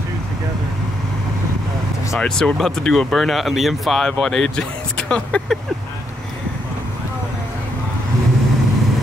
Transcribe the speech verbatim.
All right, so we're about to do a burnout in the M five on A J's car.